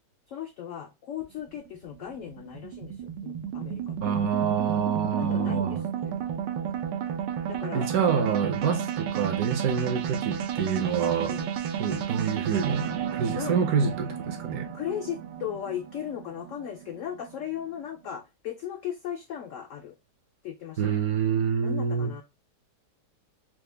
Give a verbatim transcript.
その人は交通系っていうその概念がないらしいんですよ、アメリカって。ああ。ないんですって。だからじゃあバスとか電車に乗るときっていうのはどう、どういうふうに、それもクレジットってことですかね。クレジットはいけるのかな、わかんないですけど、なんかそれ用のなんか別の決済手段があるって言ってましたね。なんだったかな。